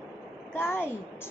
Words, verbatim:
Kite.